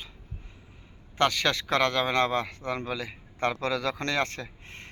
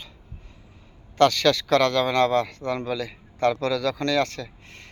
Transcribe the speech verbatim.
তার শেষ করা যাবে না আবার বলে, তারপরে যখনই আছে